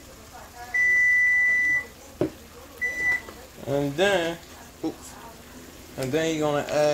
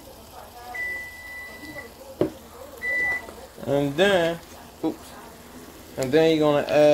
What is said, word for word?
And then, oops, and then you're gonna add